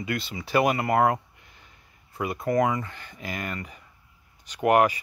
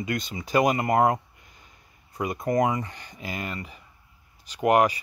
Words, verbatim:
do some tilling tomorrow for the corn and squash.